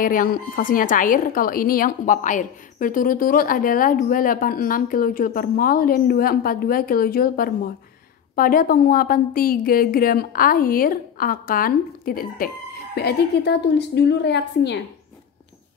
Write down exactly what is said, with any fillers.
air yang fasenya cair, kalau ini yang uap air. Berturut-turut adalah dua ratus delapan puluh enam kilojoule per mol dan dua ratus empat puluh dua kilojoule per mol. Pada penguapan tiga gram air akan titik-titik. Berarti kita tulis dulu reaksinya.